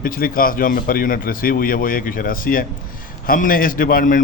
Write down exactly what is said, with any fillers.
पिछली कास्ट जो हमें पर यूनिट रिसीव हुई है वो एक इशारा अस्सी है। हमने इस डिपार्टमेंट